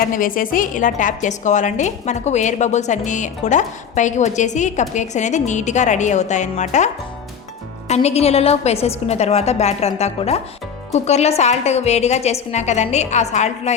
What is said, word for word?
వేసేసి ఇలా ట్యాప్ చేసుకోవాలండి. మనకు ఎయిర్ బబుల్స్ అన్నీ కూడా పైకి వచ్చేసి కప్ కేక్స్ అనేది నీట్గా రెడీ అవుతాయి అన్నమాట. అన్ని గిన్నెలలో వేసేసుకున్న తర్వాత బ్యాటర్ అంతా కూడా కుక్కర్లో సాల్ట్ వేడిగా చేసుకున్నాం కదండి, ఆ సాల్ట్లో